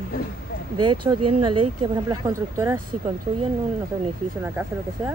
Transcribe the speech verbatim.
De hecho, tiene una ley que, por ejemplo, las constructoras, si construyen un, no sé, un edificio, una casa, lo que sea,